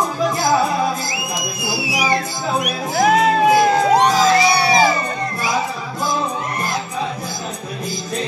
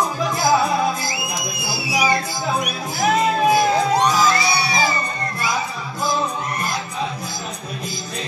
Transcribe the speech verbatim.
(no speech)